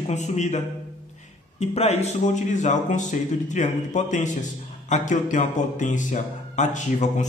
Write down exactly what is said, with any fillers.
consumida. E para isso vou utilizar o conceito de triângulo de potências. Aqui eu tenho a potência ativa consumida